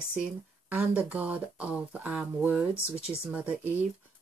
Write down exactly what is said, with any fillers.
sin, and the god of um, words, which is Mother Eve,